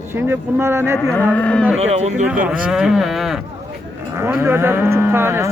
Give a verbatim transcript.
Şimdi bunlara ne diyorsun abi? Bunlara on dörder buçuk diyor. on dörder buçuk tanesi.